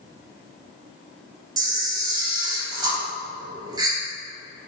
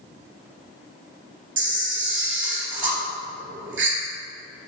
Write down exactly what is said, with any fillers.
(no speech)